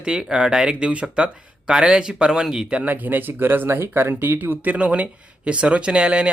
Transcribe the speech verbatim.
ते डायरेक्ट देऊ शकतात. कार्यालयाची परवानगी त्यांना घेण्याची गरज नाही, कारण टीईटी उत्तीर्ण होणे हे सर्वोच्च न्यायालयाने